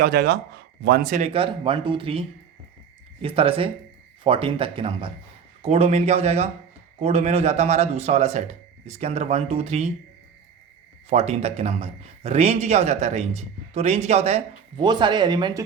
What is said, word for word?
क्या हो जाएगा, वन से लेकर वन टू थ्री इस तरह से फोर्टीन तक के नंबर। कोडोमेन क्या हो जाएगा, कोडोमेन हो जाता है हमारा दूसरा वाला सेट, इसके अंदर वन टू थ्री फोर्टीन तक के नंबर। रेंज क्या हो जाता है, रेंज तो रेंज क्या होता है, वो सारे एलिमेंट जो